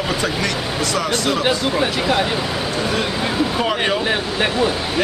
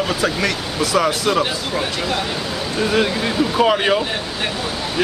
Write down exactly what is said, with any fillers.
have a technique besides sit-ups. You do cardio. Like what?